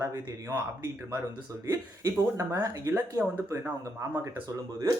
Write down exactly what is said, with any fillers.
நல்லாவே தெரியும் அப்படின்ற மாதிரி வந்து சொல்லி இப்போ நம்ம இலக்கியம் வந்து இப்போ என்ன அவங்க மாமா கிட்ட சொல்லும்போது